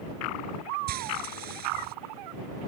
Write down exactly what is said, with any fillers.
(no speech)